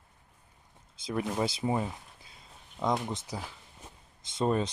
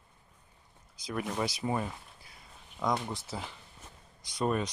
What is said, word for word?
Сегодня восьмое августа. Соя